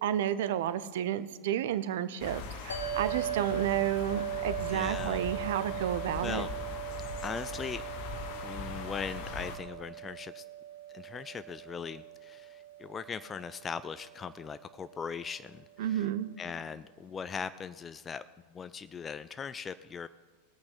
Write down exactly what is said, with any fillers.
I know that a lot of students do internships. I just don't know Yeah. exactly how to go about it. Well, honestly, mm, when I think of internships, internship is really you're working for an established company like a corporation. Mhm. And what happens is that once you do that internship, you're